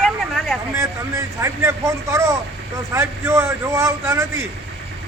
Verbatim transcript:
તમે તમે સાહેબને ફોન કરો તો સાહેબ જો જોવા આવતા નથી.